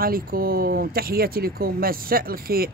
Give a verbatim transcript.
عليكم، تحياتي لكم، مساء الخير.